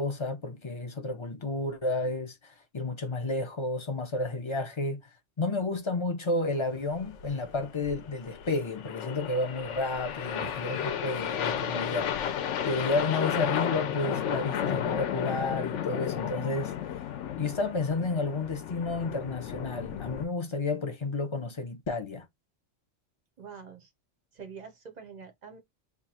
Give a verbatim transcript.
cosa porque es otra cultura, es ir mucho más lejos, son más horas de viaje. No me gusta mucho el avión en la parte del, del despegue, porque siento que va muy rápido, y el despegue, la comodidad. Pero ya una vez arriba, pues la vista es espectacular y todo eso. Entonces, yo estaba pensando en algún destino internacional. A mí me gustaría, por ejemplo, conocer Italia. Wow, sería súper genial. Am,